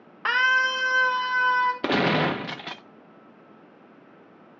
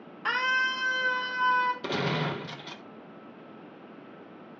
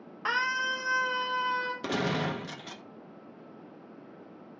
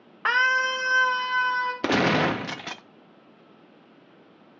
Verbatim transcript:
(no speech)